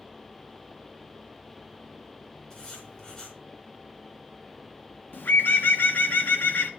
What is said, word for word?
(no speech)